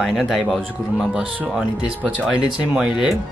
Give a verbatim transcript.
हैन दाइ भाउजूको रुममा बस्छु अनि त्यसपछि अहिले चाहिँ मैले